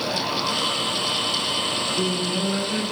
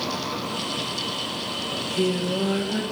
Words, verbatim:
(no speech)